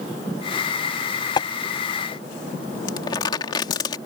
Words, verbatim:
(no speech)